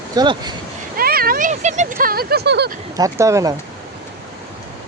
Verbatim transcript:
চলো। আমি এখানে থাকবো। থাকতে হবে না।